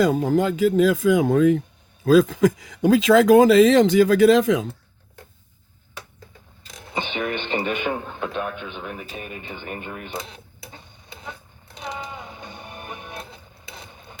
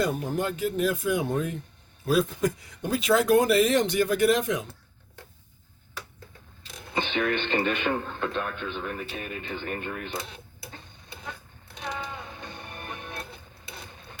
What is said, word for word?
I'm not getting F M. Let me, let me try going to A M, see if I get F M. Serious condition, but doctors have indicated his injuries are...